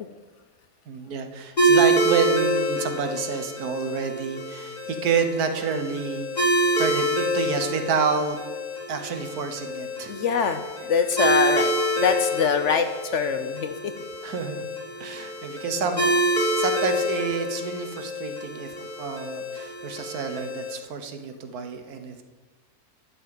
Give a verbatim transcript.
Yeah, it's like when somebody says no already, he could naturally turn it into yes without actually forcing it. Yeah, that's uh right. That's the right term. Because some sometimes it's really frustrating if uh, there's a seller that's forcing you to buy anything